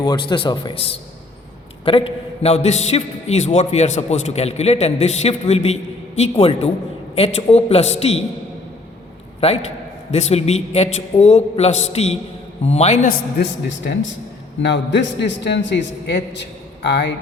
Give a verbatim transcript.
towards the surface. Correct? Now this shift is what we are supposed to calculate, and this shift will be equal to H O plus T, right? This will be H O plus T minus this distance. Now this distance is H I